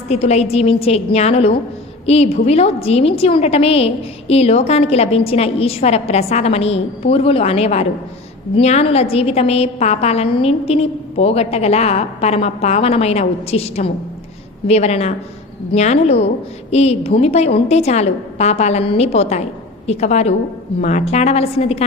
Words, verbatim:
స్థితులై జీవించే జ్ఞానులు ఈ భువిలో జీవించి ఉండటమే ఈ లోకానికి లభించిన ఈశ్వర ప్రసాదమని పూర్వులు అనేవారు. జ్ఞానుల జీవితమే పాపాలన్నింటినీ పోగొట్టగల పరమ పావనమైన ఉచ్ఛిష్టము. వివరణ: జ్ఞానులు ఈ భూమిపై ఉంటే చాలు, పాపాలన్నీ పోతాయి. ఇక వారు మాట్లాడవలసినది